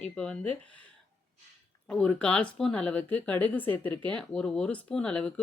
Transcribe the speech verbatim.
இப்போ வந்து ஒரு கால் ஸ்பூன் அளவுக்கு கடுகு சேர்த்துருக்கேன். ஒரு ஒரு ஸ்பூன் அளவுக்கு